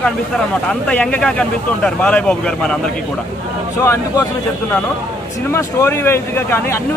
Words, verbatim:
కనిపిస్తారు అనమాట. అంత యంగ్గా కనిపిస్తూ ఉంటారు బాలయ్య బాబు గారు మన అందరికీ కూడా. సో అందుకోసమే చెప్తున్నాను, సినిమా స్టోరీ వైజ్గా కానీ అన్ని